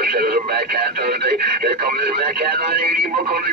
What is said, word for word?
Citizen Backhand Thursday. Here comes this Backhand nine eighty book on the